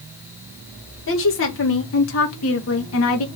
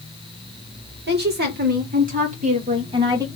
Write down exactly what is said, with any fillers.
Then she sent for me and talked beautifully, and I began